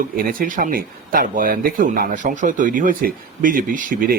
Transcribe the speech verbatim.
এনেছেন সামনে, তার বয়ান দেখেও নানা সংশয় তৈরি হয়েছে বিজেপির শিবিরে।